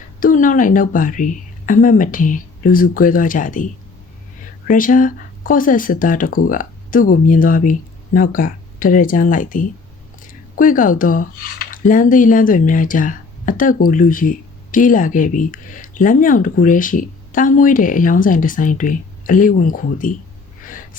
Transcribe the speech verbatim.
သူ့နောက်လိုက်နောက်ပါတွေအမှတ်မထင်လူစုကွဲသွားကြသည်ရုရှားကော့ဆက်စစ်သားတစ်ခုကသူ့ကိုမြင်သွားပြီးနောက်ကတရက်ချမ်းလိုက်သည်ကွေ့ကောက်သောလမ်းသေးလမ်းသွယ်များကြားအသက်ကိုလူ၍ပြေးလာခဲ့ပြီးလက်မြောင်တစ်ခုတည်းရှိတားမွေးတဲ့အယောင်းဆိုင်တစ်ဆိုင်တွင်အလေးဝင်ခိုသည်